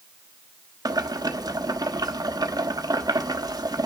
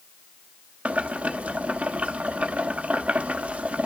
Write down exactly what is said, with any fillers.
(no speech)